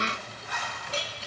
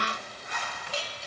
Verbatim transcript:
(no speech)